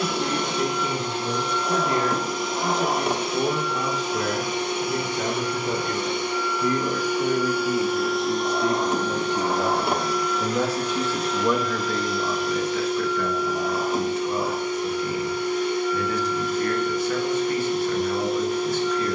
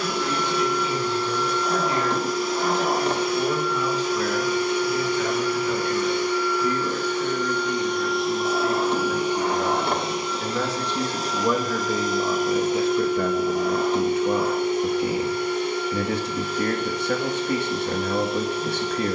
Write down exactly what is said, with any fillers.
Massachusetts won her Baylock in a desperate battle in nineteen twelve of game, and it is to be feared that several species are now about to disappear